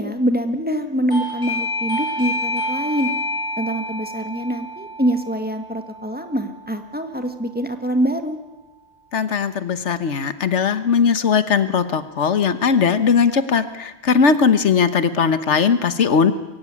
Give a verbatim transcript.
benar-benar menemukan makhluk hidup di planet lain. Tantangan terbesarnya nanti penyesuaian protokol lama atau harus bikin aturan baru. Tantangan terbesarnya adalah menyesuaikan protokol yang ada dengan cepat, karena kondisi nyata di planet lain pasti unik.